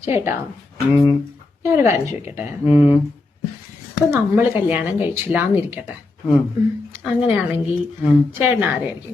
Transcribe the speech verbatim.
ചേട്ടാ ഞാനൊരു കാര്യം ചോദിക്കട്ടെ. ഇപ്പൊ നമ്മള് കല്യാണം കഴിച്ചില്ലാന്നിരിക്കട്ടെ, അങ്ങനെയാണെങ്കിൽ ചേട്ടൻ ആരെയായിരിക്കും